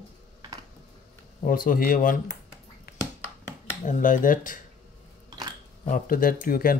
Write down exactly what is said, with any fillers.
also here one, and like that. After that you can